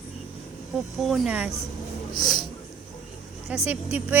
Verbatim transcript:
pupunas. Kasi di pwede